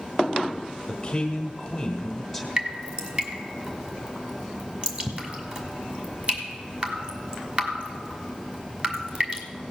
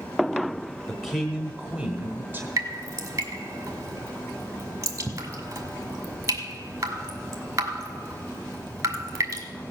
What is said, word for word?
The king and queen tap.